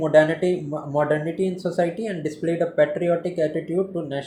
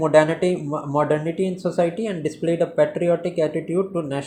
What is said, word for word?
modernity, modernity in society and displayed a patriotic attitude to national